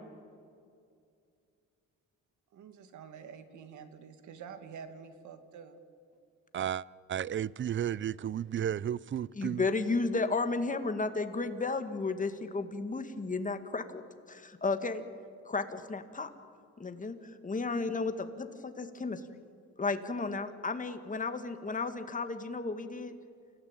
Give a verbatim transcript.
I'm just gonna let A P handle this, cause y'all be having me fucked up. I, I A P handle it, cause we be having her fucked up. You better use that Arm and Hammer, not that Great Value, or that shit gonna be mushy and not crackled. Okay? Crackle, snap, pop, nigga. We don't even know what the what the fuck that's chemistry. Like, come on now. I mean, when I was in when I was in college, you know what we did?